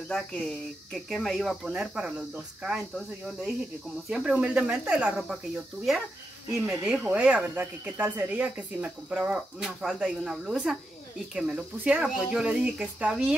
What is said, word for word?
¿verdad? Que, que, que me iba a poner para los dos K. Entonces yo le dije que como siempre humildemente la ropa que yo tuviera. Y me dijo ella, ¿verdad? Que qué tal sería que si me compraba una falda y una blusa y que me lo pusiera. Pues yo le dije que está bien.